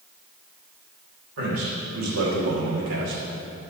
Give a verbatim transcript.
Prince was left alone in the castle.